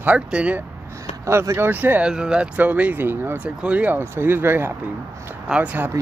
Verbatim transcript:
parked in it. I was like, oh shit, I was like, that's so amazing. I was like, cool deal. So he was very happy. I was happy.